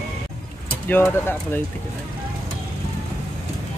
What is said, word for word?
vô đã đặt vào đây thì cái này